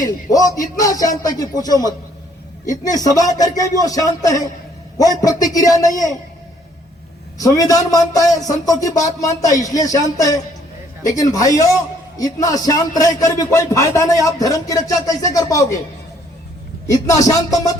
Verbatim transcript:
बहुत इतना शांत है कि पूछो मत। इतनी सभा करके भी वो शांत है, कोई प्रतिक्रिया नहीं है। संविधान मानता है, संतों की बात मानता है, इसलिए शांत है। लेकिन भाइयों, इतना शांत रहकर भी कोई फायदा नहीं। आप धर्म की रक्षा कैसे कर पाओगे? इतना शांत मत